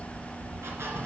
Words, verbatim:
(no speech)